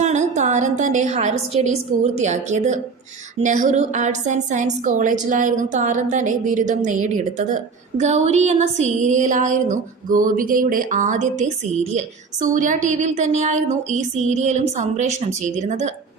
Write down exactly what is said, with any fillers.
ാണ് താരം തൻ്റെ ഹയർ സ്റ്റഡീസ് പൂർത്തിയാക്കിയത്. നെഹ്റു ആർട്സ് ആൻഡ് സയൻസ് കോളേജിലായിരുന്നു താരം തൻ്റെ ബിരുദം നേടിയെടുത്തത്. ഗൗരി എന്ന സീരിയലായിരുന്നു ഗോപികയുടെ ആദ്യത്തെ സീരിയൽ. സൂര്യ ടി വിയിൽ തന്നെയായിരുന്നു ഈ സീരിയലും സംപ്രേഷണം ചെയ്തിരുന്നത്.